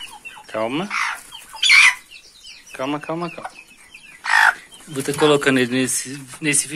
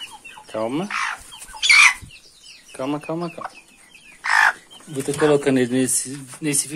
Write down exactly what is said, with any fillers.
Calma. Calma, calma, calma. Vou te colocar nesse, nesse